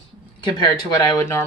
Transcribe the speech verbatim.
compared to what I would normally